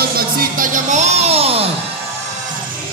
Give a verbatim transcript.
Magsita niya mo!